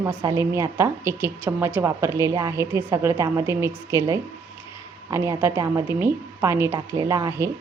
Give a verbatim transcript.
मसाले मी आता एक एक चम्मच वापरलेले आहेत. हे सगळं त्यामध्ये मिक्स केलं आहे आणि आता त्यामध्ये मी पाणी टाकलेलं आहे.